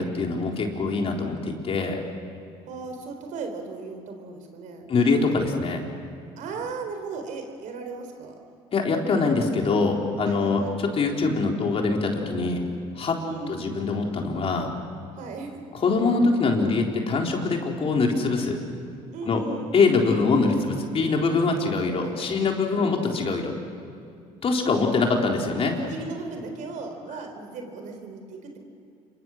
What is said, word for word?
っていうのも結構いいなと思っていて、ああ、そう、例えばどういったものですかね？塗り絵とかですね。ああ、なるほど。え、やられますか？いや、やってはないんですけど、あはいはい。の、ちょっと YouTube の動画で見た時に、はっうん。と自分で思ったのが、はい。子供の時の塗り絵って単色でここを塗りつぶす。の うんうん。A の部分を塗りつぶす、B の部分は違う色、はいはい。C の部分はもっと違う色としか思ってなかったんですよね。区切りの部分だけをは、全部同じで塗っていくって